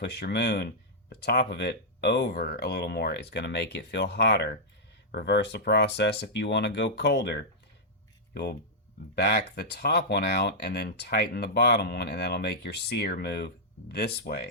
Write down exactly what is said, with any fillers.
push your moon, the top of it, over a little more. It's going to make it feel hotter. Reverse the process if you want to go colder. You'll back the top one out and then tighten the bottom one, and that'll make your sear move this way.